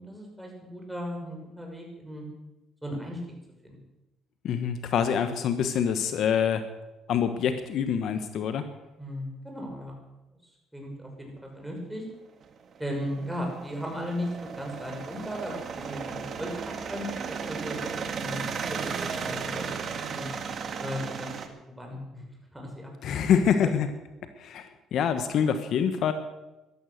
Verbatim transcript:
Und das ist vielleicht 'n guter 'n guter Weg, in so 'n Einstieg zu finden. Mhm, quasi einfach so 'n bisschen das, äh, am Objekt üben, meinst du, oder? Mhm, genau, ja. Das klingt auf jeden Fall vernünftig. Denn ja, die haben alle nicht so ganz deine Grundlage, also die sind keine Vollblutpatente. Das könnte wirklich 'n guter Weg sein, äh, die ganzen Probanden quasi abzuholen. Ja, das klingt auf jeden Fall